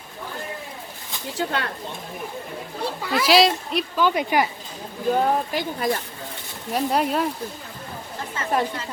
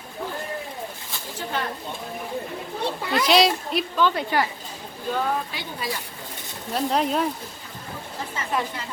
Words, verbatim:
Chưa chụp à? Mày chơi ít bó phải chợ. Vô cái chụp hay vậy? Gần đó vô.